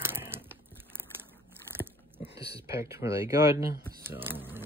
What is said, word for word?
This is Pactory Garden, so